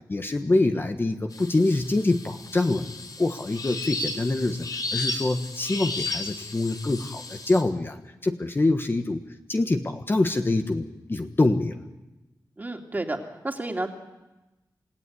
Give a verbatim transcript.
也是未来的一个不仅仅是经济保障了，过好一个最简单的日子，而是说希望给孩子提供一个更好的教育啊，这本身又是一种经济保障式的一种一种动力了。嗯，对的。那所以呢，